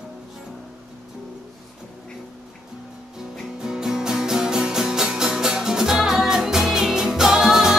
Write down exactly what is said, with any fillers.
(no speech)